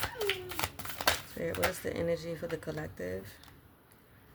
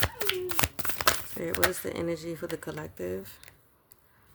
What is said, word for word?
Spirit, what is the energy for the collective?